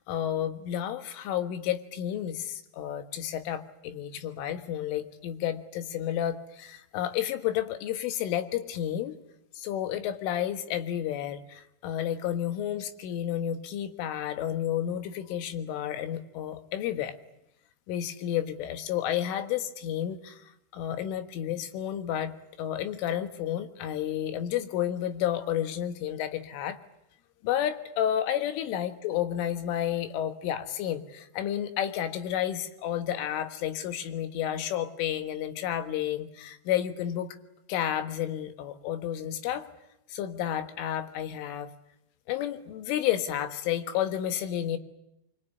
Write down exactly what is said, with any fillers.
Uh, love how we get themes uh, to set up in each mobile phone. Like you get the similar. Uh, if you put up, if you select a theme, so it applies everywhere. Uh, like on your home screen, on your keypad, on your notification bar, and uh, everywhere, basically everywhere. So I had this theme uh, in my previous phone, but uh, in current phone, I am just going with the original theme that it had. But uh, I really like to organize my, uh, yeah, same. I mean, I categorize all the apps like social media, shopping, and then traveling, where you can book cabs and uh, autos and stuff. So that app I have. I mean, various apps like all the miscellaneous.